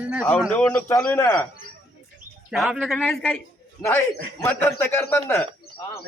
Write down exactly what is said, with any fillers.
अहो निवडणूक चालू आहे ना आपल्याकडे नाहीच काही नाही मतदान तर करताना